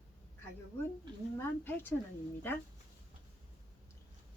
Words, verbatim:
가격은 육만 팔천 원입니다.